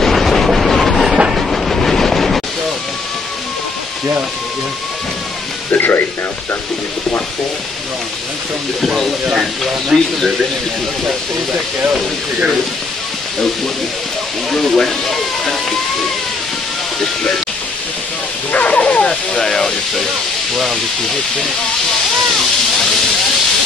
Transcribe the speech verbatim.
Yeah, yeah. The train now standing in the platform. The twelve ten C service Oakwood, Eagle West, and Eastleigh. This train. There you are, you see. Well, this is it, isn't it?